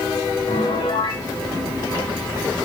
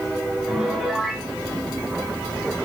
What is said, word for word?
(no speech)